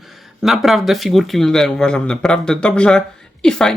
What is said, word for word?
Naprawdę figurki wyglądają, uważam, naprawdę dobrze i fajnie.